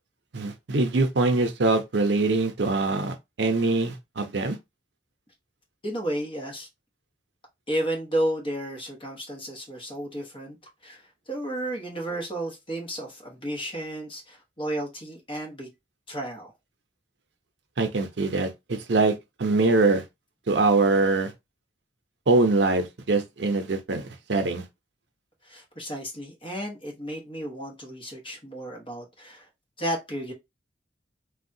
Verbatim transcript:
Mm. Did you find yourself relating to uh, any of them? In a way, yes. Even though their circumstances were so different, there were universal themes of ambitions, loyalty, and betrayal. I can see that. It's like a mirror to our own lives, just in a different setting. Precisely, and it made me want to research more about that period